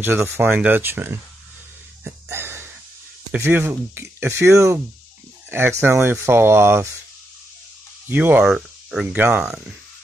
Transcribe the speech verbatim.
To the Flying Dutchman. If you if you accidentally fall off, you are, are gone.